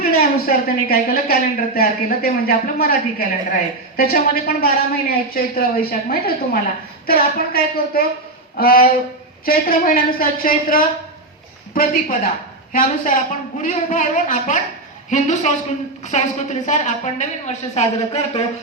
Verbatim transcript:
त्यानुसार त्यांनी काय केलं, कॅलेंडर तयार केलं, ते म्हणजे आपलं मराठी कॅलेंडर आहे. त्याच्यामध्ये पण बारा महिने आहेत, चैत्र वैशाख माहिती आहे तुम्हाला. तर आपण काय करतो, चैत्र महिन्यानुसार चैत्र प्रतिपदा ह्यानुसार आपण गुढी उभारून आपण हिंदू संस्कृती संस्कृतीनुसार आपण नवीन वर्ष साजरं करतो.